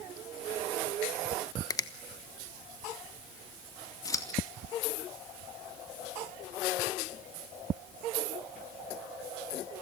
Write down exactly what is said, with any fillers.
(no speech)